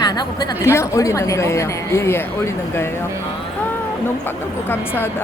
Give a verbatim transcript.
안 하고 그냥 그냥 올리는 거예요. 예예, 올리는 거예요. 아, 너무 반갑고 감사하다.